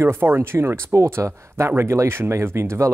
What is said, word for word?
you're a foreign tuna exporter, that regulation may have been developed